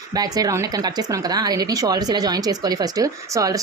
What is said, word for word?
Back side round neck cut చేసుకున్నాం కదా, ఆ రెండింటిని షోల్డర్స్ ఇలా జాయిన్ చేసుకోవాలి. First shoulders